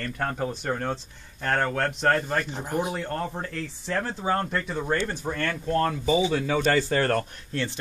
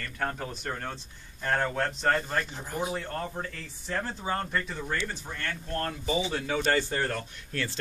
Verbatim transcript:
Tom Pelissero notes at our website. The Vikings reportedly offered a seventh round pick to the Ravens for Anquan Boldin. No dice there, though. He instead